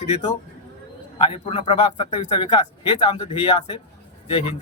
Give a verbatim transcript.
देतो आणि पूर्ण प्रभाग सत्तावीसचा विकास हेच आमचं ध्येय असेल. जय हिंद.